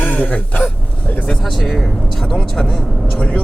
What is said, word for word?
데가 있다. 이게 사실 자동차는 전류